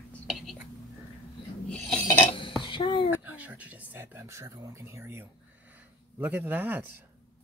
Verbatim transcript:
Shut up. I'm not sure what you just said, but I'm sure everyone can hear you. Look at that.